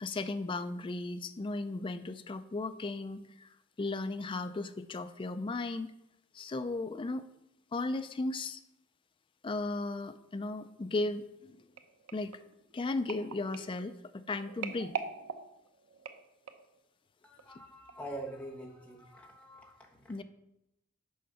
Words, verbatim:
Uh, setting boundaries, knowing when to stop working, learning how to switch off your mind. So, you know, all these things, uh, you know, give, like, can give yourself a time to breathe. I agree with you.